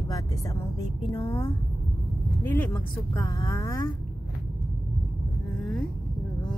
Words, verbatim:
Bati sa among baby, no? Dili magsuka, ha? Hmm?